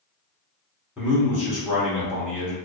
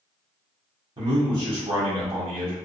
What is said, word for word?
The moon was just riding up on the edge